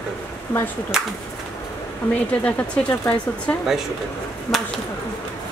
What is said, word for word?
বাইশশো টাকা। আমি এটা দেখাচ্ছি, এটার প্রাইস হচ্ছে বাইশশো টাকা। বাইশশো টাকা।